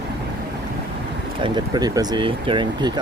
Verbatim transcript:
Can get pretty busy during peak